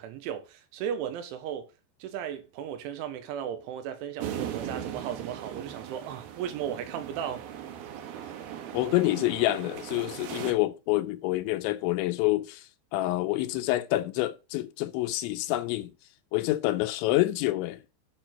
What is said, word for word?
很久，所以我那时候就在朋友圈上面看到我朋友在分享说哪吒怎么好怎么好，我就想说啊，为什么我还看不到？我跟你是一样的，就是因为我我我也没有在国内，所以呃，我一直在等着这这部戏上映，我一直等了很久诶。